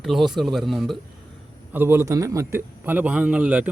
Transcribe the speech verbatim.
Metal ഹോസുകൾ വരുന്നുണ്ട്. അതുപോലെ തന്നെ മറ്റ് പല ഭാഗങ്ങളിലായിട്ട്